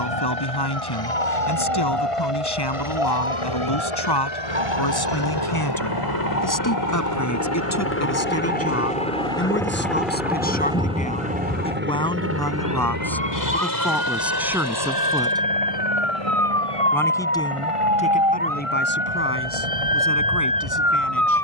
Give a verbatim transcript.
fell behind him, and still the pony shambled along at a loose trot or a springing canter. The steep upgrades it took at a steady jog, and where the slopes pitched sharply down, it wound among the rocks with a faultless sureness of foot. Ronicky Doon, taken utterly by surprise, was at a great disadvantage.